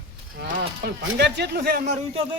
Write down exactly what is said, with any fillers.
હા પણ ભંગાર કેટલું છે અમારું તો